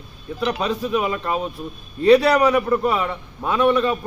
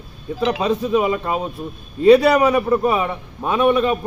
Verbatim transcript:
ఇతర పరిస్థితుల వల్ల కావచ్చు, ఏదేమైనప్పుడు కూడా మానవులుగా